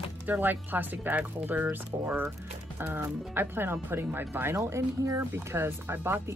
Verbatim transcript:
they're like plastic bag holders, or um, I plan on putting my vinyl in here because I bought the